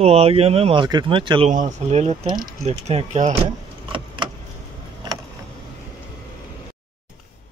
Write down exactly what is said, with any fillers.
तो आ गया मैं मार्केट में, चलो वहाँ से ले लेते हैं, देखते हैं क्या है।